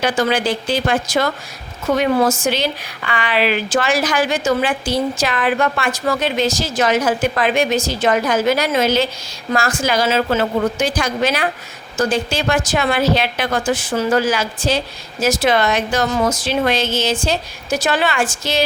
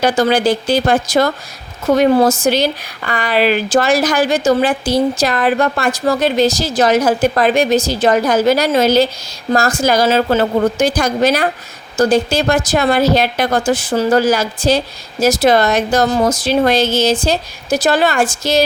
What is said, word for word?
তোমরা দেখতেই পাচ্ছ খুবই মসৃণ। আর জল ঢালবে তোমরা তিন চার বা পাঁচ মগের বেশি জল ঢালতে পারবে, বেশি জল ঢালবে না, নইলে মাস্ক লাগানোর কোনো গুরুত্বই থাকবে না। তো দেখতেই পাচ্ছ আমার হেয়ারটা কত সুন্দর লাগছে, জাস্ট একদম মসৃণ হয়ে গিয়েছে। তো চলো আজকে